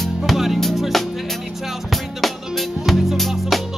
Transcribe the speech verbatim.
providing nutrition to any child's brain development. It's impossible to